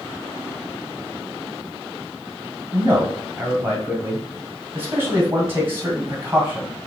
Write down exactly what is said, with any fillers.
No, I replied quickly, especially if one takes certain precautions.